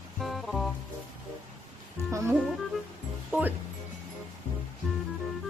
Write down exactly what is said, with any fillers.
Mahmud, Mahmud.